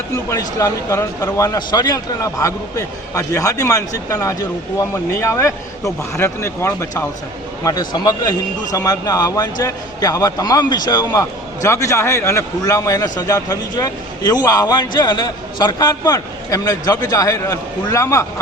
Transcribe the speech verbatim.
નું પણ ઇસ્લામીકરણ કરવાના ષડયંત્રના ભાગરૂપે આ જેહાદી માનસિકતાને આજે રોકવામાં નહીં આવે તો ભારતને કોણ બચાવશે? માટે સમગ્ર હિન્દુ સમાજના આહવાન છે કે આવા તમામ વિષયોમાં જગ જાહેર અને ખુલ્લામાં એને સજા થવી જોઈએ એવું આહવાન છે અને સરકાર પણ એમને જગ જાહેર ખુલ્લામાં